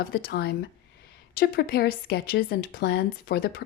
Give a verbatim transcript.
of the time to prepare sketches and plans for the